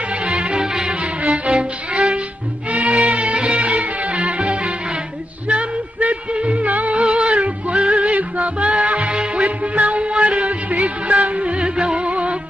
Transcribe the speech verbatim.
الشمس تنور كل صباح وتنور في الدهر